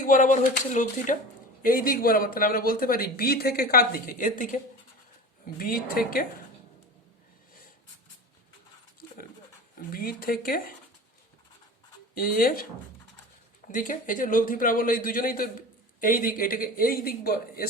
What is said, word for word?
বরাবর হচ্ছে লব্ধিটা, এই দিক বরাবর, তাহলে আমরা বলতে পারি বি থেকে কার দিকে, এর দিকে, বি থেকে বি থেকে এ এর দিকে। এই যে লব্ধি প্রাবল্য এই দুজনেই তো এই দিক, এটাকে এই দিক